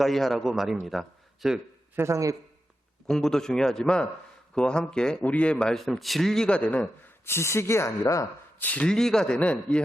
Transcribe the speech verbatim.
가까이 하라고 말입니다. 즉 세상의 공부도 중요하지만 그와 함께 우리의 말씀 진리가 되는 지식이 아니라 진리가 되는 이